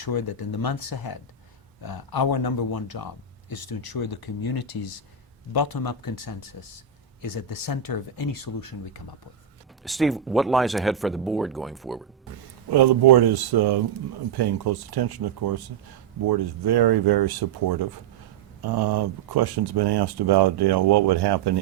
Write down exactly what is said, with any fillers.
ensure that in the months ahead, uh, our number one job is to ensure the community's bottom-up consensus is at the center of any solution we come up with. Steve, what lies ahead for the board going forward? Well, the board is uh, paying close attention, of course. The board is very, very supportive. Uh, questions been asked about, you know, what would happen